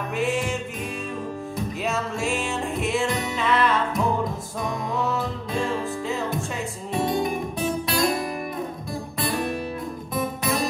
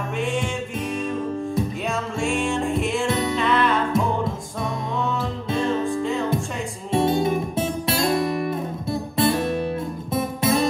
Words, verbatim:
review. Yeah, I'm laying here tonight, holding someone new, still chasing you.